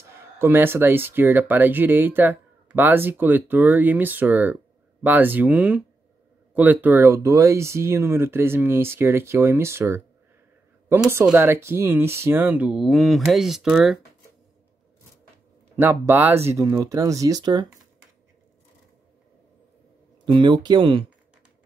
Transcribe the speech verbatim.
Começa da esquerda para a direita, base, coletor e emissor. Base um, coletor é o dois e o número três à minha esquerda aqui é o emissor. Vamos soldar aqui, iniciando um resistor na base do meu transistor, do meu Q um.